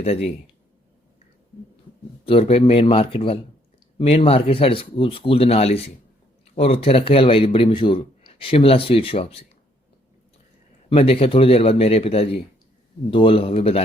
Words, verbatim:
ਇਹਦਾ ਜੀ ਦੋ ਰੁਪਏ ਮੇਨ ਮਾਰਕੀਟ ਵੱਲ। ਮੇਨ ਮਾਰਕੀਟ ਸਾਡੇ ਸਕੂਲ ਸਕੂਲ ਦੇ ਨਾਲ ਹੀ ਸੀ ਔਰ ਉੱਥੇ ਰੱਖੇ ਹਲਵਾਈ ਦੀ ਬੜੀ ਮਸ਼ਹੂਰ ਸ਼ਿਮਲਾ ਸਵੀਟ ਸ਼ਾਪ ਸੀ। ਮੈਂ ਦੇਖਿਆ ਥੋੜ੍ਹੀ ਦੇਰ ਬਾਅਦ ਮੇਰੇ ਪਿਤਾ ਜੀ ਦੋ ਲਿਫਾਫੇ ਬਦਾਨੇ